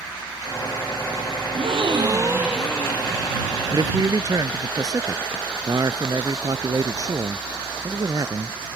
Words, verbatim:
But if we return to the Pacific, far from every populated shore, what would happen